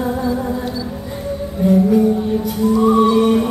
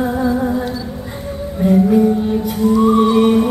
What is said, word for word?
ประหนึ่งชี